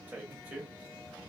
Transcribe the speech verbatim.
Take two.